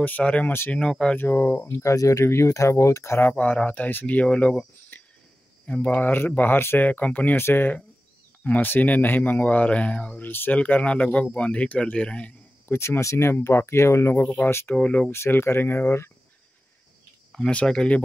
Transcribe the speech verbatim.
तो सारे मशीनों का जो उनका जो रिव्यू था बहुत ख़राब आ रहा था, इसलिए वो लोग बाहर बाहर से कंपनियों से मशीनें नहीं मंगवा रहे हैं और सेल करना लगभग बंद ही कर दे रहे हैं। कुछ मशीनें बाकी है उन लोगों के पास, तो लोग सेल करेंगे और हमेशा के लिए